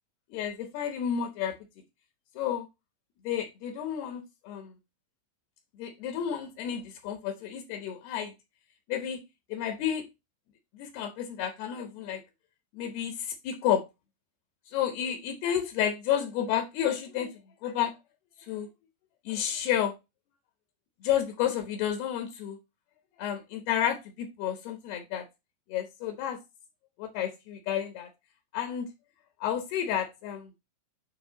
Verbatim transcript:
Yes, they find it more therapeutic. So they they don't want um they, they don't want any discomfort, so instead they will hide. Maybe they might be this kind of person that cannot even like maybe speak up, so he, he tends to like just go back, he or she tends to go back to his shell, just because of he does not want to um interact with people or something like that. Yes, so that's what I feel regarding that. And I'll say that um